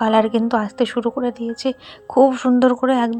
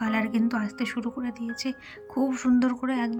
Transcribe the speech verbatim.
colour কিন্তু আসতে শুরু করে দিয়েছে, খুব সুন্দর করে একদম